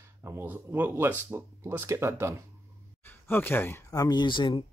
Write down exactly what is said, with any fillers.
and we'll, well let's let's get that done. Okay, I'm using